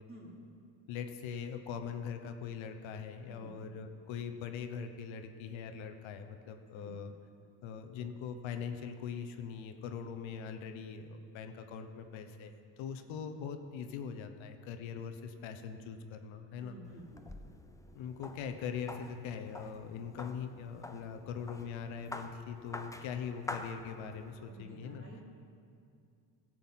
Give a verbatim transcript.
Let's say common घर का कोई लड़का है या और कोई बड़े घर की लड़की है या लड़का है, मतलब अ अ, जिनको फाइनेंशियल कोई इशू नहीं है, करोड़ों में ऑलरेडी बैंक अकाउंट में पैसे हैं, तो उसको बहुत ईज़ी हो जाता है करियर वर्सेस पैशन चूज़ करना, है ना? उनको क्या है, करियर से तो क्या है, अ, इनकम ही अ, ला करोड़ों में आ रहा है मंथली, तो क्या ही वो करियर के बारे में सोचेंगे, है ना?